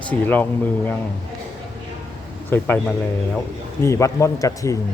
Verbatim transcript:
สีรองเมืองเคยไปมาแล้วนี่วัดม่อนกระทิง